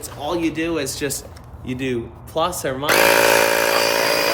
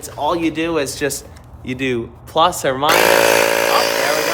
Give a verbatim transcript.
All you do is just, you do plus or minus.